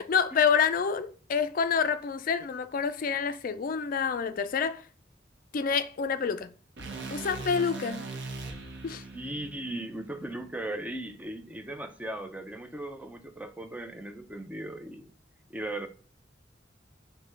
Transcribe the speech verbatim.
No, peor aún es cuando Rapunzel, no me acuerdo si era en la segunda o en la tercera, tiene una peluca. Usa peluca. Y usa peluca y, y- y es demasiado, o sea, tiene mucho, mucho trasfondo en, en ese sentido. Y, y la verdad